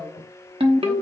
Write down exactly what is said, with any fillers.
(no speech)